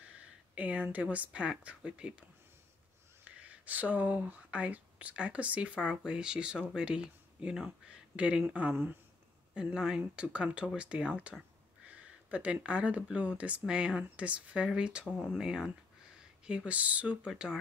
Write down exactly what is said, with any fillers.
and it was packed with people. So I I could see far away she's already, you know, getting um in line to come towards the altar. But then out of the blue, this man, this very tall man, he was super dark.